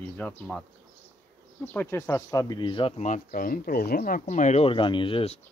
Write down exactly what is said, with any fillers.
stabilizat matca. După ce s-a stabilizat matca într-o zonă, acum mai reorganizez